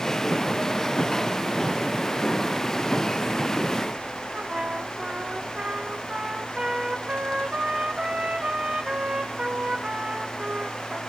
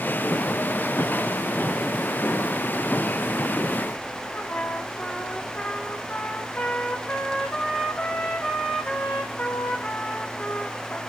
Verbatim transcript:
(no speech)